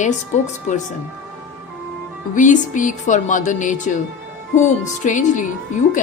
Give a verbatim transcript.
A spokesperson. We speak for Mother Nature, whom strangely you can